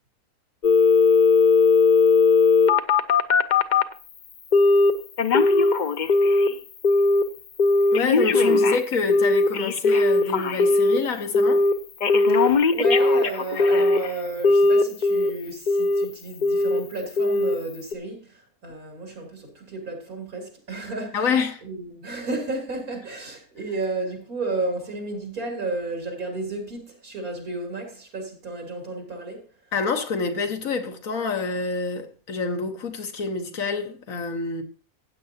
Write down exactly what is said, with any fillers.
The number you called is busy. Ouais, donc tu me disais que tu avais commencé euh, des nouvelles séries là récemment. There is normally a charge for the service. Euh, je sais pas si tu, si tu utilises différentes plateformes euh, de séries. Euh, moi, je suis un peu sur toutes les plateformes presque. Ah ouais. Et euh, du coup, euh, en série médicale, euh, j'ai regardé The Pitt sur H B O Max. Je sais pas si tu en as déjà entendu parler. Ah non, je connais pas du tout et pourtant euh, j'aime beaucoup tout ce qui est médical. Euh,